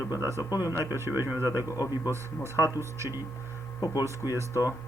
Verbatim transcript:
Teraz opowiem. Najpierw się weźmiemy za tego Ovibos moschatus, czyli po polsku jest to